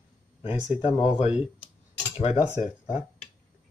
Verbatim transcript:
A receita nova aí, que vai dar certo, tá?